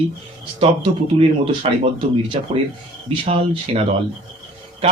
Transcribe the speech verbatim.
স্তব্ধ পুতুলের মতো সারিবদ্ধ মির্জাফরের বিশাল সেনাদল।